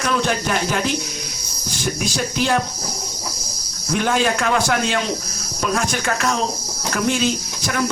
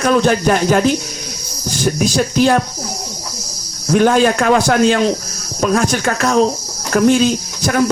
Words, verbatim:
kalau jadi, jadi di setiap wilayah kawasan yang penghasil kakao, kemiri, sekarang